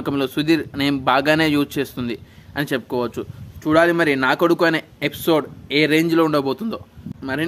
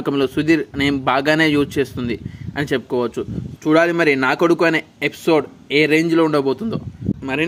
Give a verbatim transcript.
Sudheer name బాగానే use చేస్తుంది అని చెప్పుకోవచ్చు. చూడాలి మరి నా కొడుకు అనే ఎపిసోడ్ ఏ రేంజ్లో ఉండబోతుందో. మరి